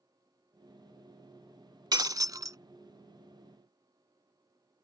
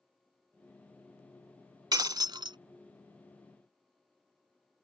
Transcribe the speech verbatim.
(no speech)